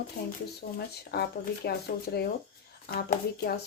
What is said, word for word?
Thank you so much. आप अभी क्या सोच रहे हो, आप अभी क्या